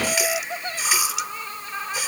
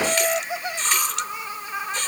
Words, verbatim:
(no speech)